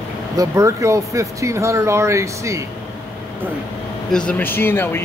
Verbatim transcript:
The Berco fifteen hundred R A C is the machine that we